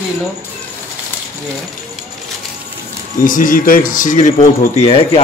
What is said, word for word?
ये लो, ये ईसीजी तो एक चीज की रिपोर्ट होती है कि